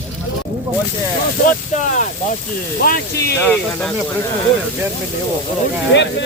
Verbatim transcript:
બોતેર, બાસી, બાસી.